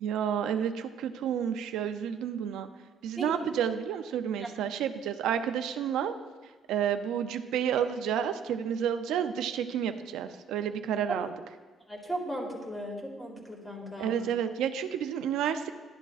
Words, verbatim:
Ya, evet, çok kötü olmuş ya, üzüldüm buna. Biz ne Peki. yapacağız biliyor musun Heh. Rümeysa? Şey yapacağız, arkadaşımla e, bu cübbeyi alacağız, kepimizi alacağız, dış çekim yapacağız. Öyle bir karar aldık. Çok mantıklı, çok mantıklı kanka. Evet evet. Ya çünkü bizim üniversite